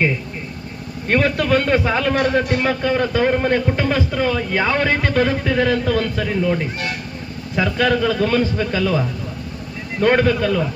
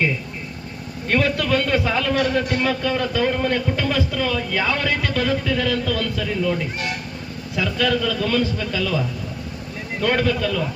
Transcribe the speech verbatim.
ಇವತ್ತು ಬಂದು ಸಾಲುಮರದ ತಿಮ್ಮಕ್ಕ ಅವರ ತವರು ಮನೆ ಕುಟುಂಬಸ್ಥರು ಯಾವ ರೀತಿ ಬದುಕ್ತಿದ್ದಾರೆ ಅಂತ ಒಂದ್ಸರಿ ನೋಡಿ. ಸರ್ಕಾರಗಳು ಗಮನಿಸ್ಬೇಕಲ್ವಾ, ನೋಡ್ಬೇಕಲ್ವಾ.